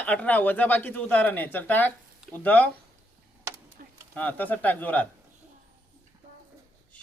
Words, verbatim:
अठरा वजा बाकीचं उदाहरण आहे. चल टाक उद्धव. हा तसं टाक जोरात.